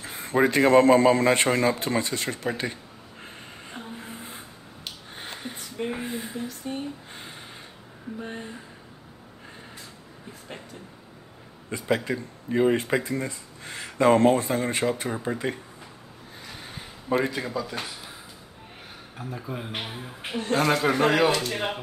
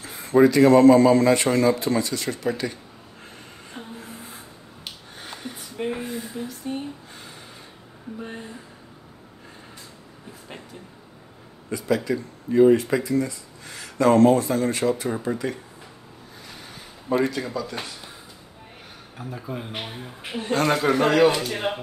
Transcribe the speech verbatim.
What do you think about my mom not showing up to my sister's birthday? Um, it's very boosty, but expected. Expected? You were expecting this? That my mom was not going to show up to her birthday? What do you think about this? Anda con el novio. Anda con el novio.